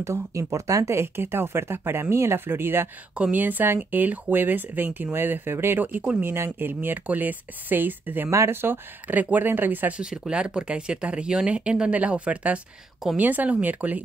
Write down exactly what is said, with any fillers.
Importante es que estas ofertas para mí en la Florida comienzan el jueves veintinueve de febrero y culminan el miércoles seis de marzo. Recuerden revisar su circular porque hay ciertas regiones en donde las ofertas comienzan los miércoles